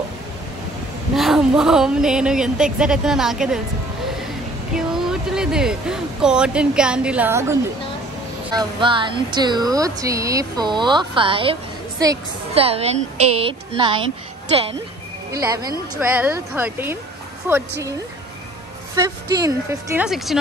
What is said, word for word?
నేను ఎంత ఎక్సైట్ అవుతున్నా నాకే తెలుసు. క్యూట్ లేదు, కాటన్ క్యాండీ లాగుంది. One two three four five six seven eight nine ten eleven twelve thirteen fourteen fifteen fifteen or sixteen